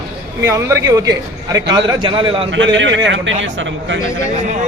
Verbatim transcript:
మీ అందరికీ ఓకే, అరే కాదురా జనాలు ఇలా అనుకోలేదు.